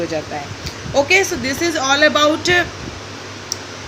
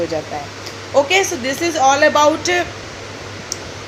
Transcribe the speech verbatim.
हो जाता है. Okay, so this is all about